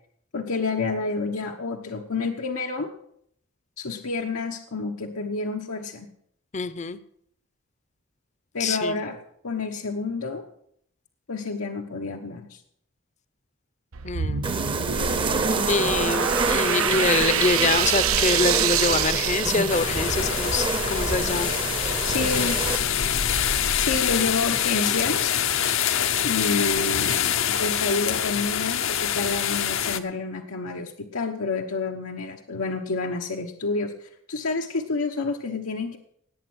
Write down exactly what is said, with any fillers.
porque le había dado ya otro. Con el primero, sus piernas como que perdieron fuerza, Ujú. pero Sí. ahora con el segundo, pues él ya no podía hablar. Mm. Y, y, y, él- y ella, o sea, que lo, lo llevó a emergencias, a urgencias, ¿cómo es, cómo es allá? Sí, sí, lo llevó a urgencias y pues ahí lo tenían porque tardaron mucho en darle una cama de hospital, pero de todas maneras, pues bueno, que iban a hacer estudios. ¿Tú sabes qué estudios son los que se tienen que